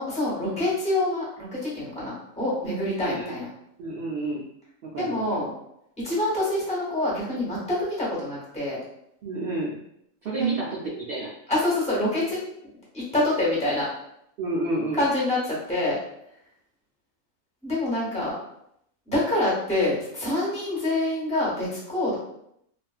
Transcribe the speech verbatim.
そう、ロケ地を、ま、ロケ地っていうのかなを巡りたいみたいな。うんうんうん。わかでるわかる。も、一番年下の子は逆に全く見たことなくて、うんうん。それ見たとてみたいな。あ、そうそうそう、ロケ地行ったとてみたいなうんうんうん。感じになっちゃって、でもなんか、だからってさんにん全員が別行動